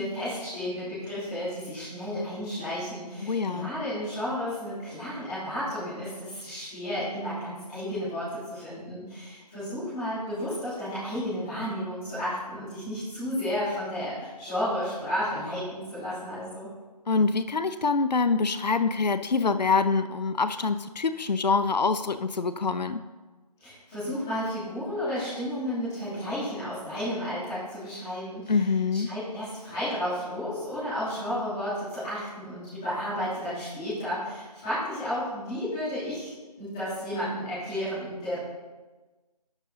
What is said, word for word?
feststehende Begriffe, die sich schnell einschleichen. Oh ja. Gerade in Genres mit klaren Erwartungen ist es schwer, immer ganz eigene Worte zu finden. Versuch mal bewusst auf deine eigene Wahrnehmung zu achten und dich nicht zu sehr von der Genresprache leiten zu lassen. Also. Und wie kann ich dann beim Beschreiben kreativer werden, um Abstand zu typischen Genre-Ausdrücken zu bekommen? Versuch mal Figuren oder Stimmungen mit Vergleichen aus deinem Alltag zu beschreiben. Mhm. Schreib erst frei drauf los, ohne auf Genreworte zu achten und überarbeite dann später. Frag dich auch, wie würde ich das jemandem erklären, der